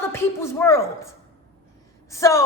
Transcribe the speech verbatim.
other people's world. So